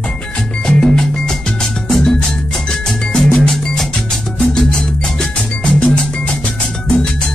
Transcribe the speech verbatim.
(no speech)